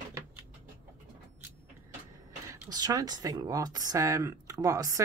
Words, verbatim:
I was trying to think what um what a